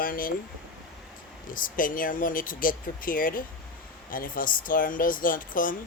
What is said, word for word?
Morning, you spend your money to get prepared, and if a storm does not come,